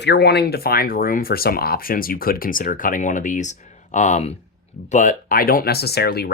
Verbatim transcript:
if you're wanting to find room for some options, you could consider cutting one of these. Um, but I don't necessarily